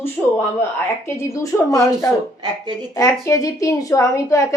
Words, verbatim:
দুশো আমার এক কেজি দুশোর মাছটা এক কেজি এক কেজি তিনশো আমি তো